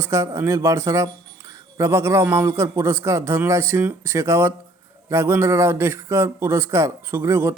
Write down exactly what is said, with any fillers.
पुरस्कार अनिल बाळसराफ, प्रभाकरराव मामलकर पुरस्कार धनराज सिंग शेखावत, राघवेंद्रराव देशकर पुरस्कार सुग्रीव